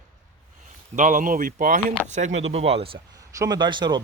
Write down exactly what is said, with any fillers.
Дала новий пагін, все як ми добивалися. Що ми далі робимо?